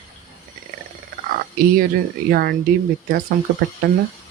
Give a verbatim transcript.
ഈ ഒരു രണ്ടിൻ്റെയും വ്യത്യാസം നമുക്ക് പെട്ടെന്ന്